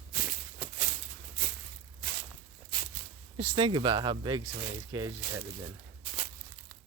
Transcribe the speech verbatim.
Just think about how big some of these cages had to have been.